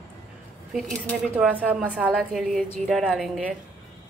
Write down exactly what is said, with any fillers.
फिर इसमें भी थोड़ा सा मसाला के लिए जीरा डालेंगे।